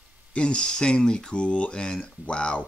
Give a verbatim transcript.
insanely cool, and wow.